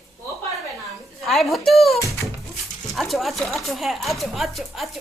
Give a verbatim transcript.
ও পারবে না আমি তো আয় ভুতু আছো আছো আছো হ্যাঁ আছো আছো আছো